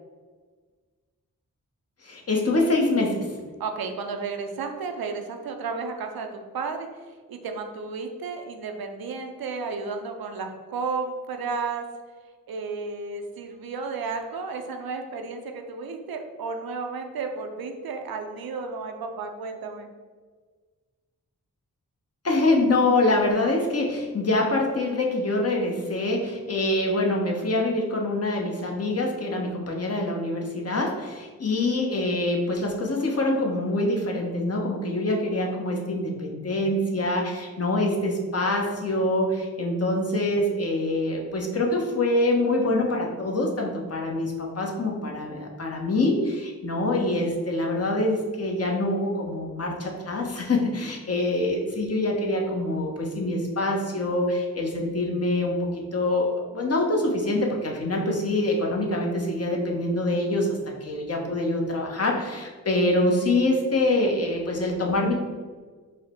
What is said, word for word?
Estuve seis meses. Okey, cuando regresaste, regresaste otra vez a casa de tus padres y te mantuviste independiente, ayudando con las compras, eh, ¿sirvió de algo esa nueva experiencia que tuviste o nuevamente volviste al nido de mamá y papá? Cuéntame. No, la verdad es que ya a partir de que yo regresé, eh, bueno, me fui a vivir con una de mis amigas, que era mi compañera de la universidad, y, eh, pues, las cosas sí fueron como muy diferentes, ¿no? Como que yo ya quería como esta independencia, ¿no? Este espacio. Entonces, eh, pues, creo que fue muy bueno para todos, tanto para mis papás como para para mí, ¿no? Y, este, la verdad es que ya no hubo como marcha atrás. Eh, sí, yo ya quería como, pues sí, mi espacio, el sentirme un poquito, pues no autosuficiente, porque al final, pues sí, económicamente seguía dependiendo de ellos hasta que ya pude yo trabajar, pero sí, este, eh, pues el tomar mi